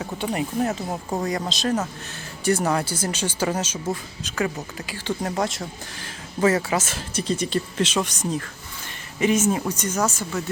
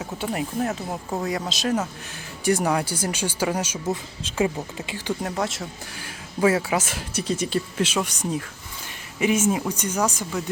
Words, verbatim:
Таку тоненьку. Ну, я думаю, в кого є машина, дізнаєтесь. З іншої сторони, що був шкребок. Таких тут не бачу, бо якраз тільки-тільки пішов сніг. Різні оці засоби.